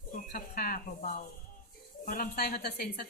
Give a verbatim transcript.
พวกคับค่าเบาๆเพราะลำไส้เขาจะเซนซิ